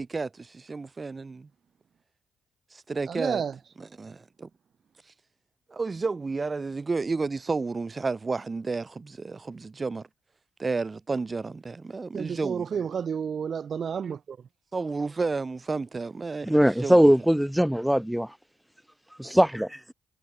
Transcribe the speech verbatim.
ستريكات وش يسموا فين ستريكات ما ما او الزوي يا رجل يقعد يصور ومش عارف واحد داير خبز خبز الجمر داير طنجره داير ما مش يصوروا فيهم غادي ولا ضنا عمك صوروا فاهم وفهمتها ما يصوروا خبز الجمر غادي واحد الصحبه